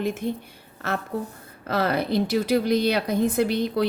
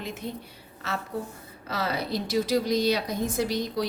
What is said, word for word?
बोली थी आपको इंट्यूटिवली या कहीं से भी कोई